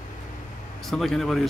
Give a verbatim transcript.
It's not like anybody is